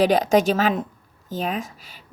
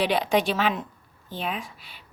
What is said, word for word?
ada terjemahan ya.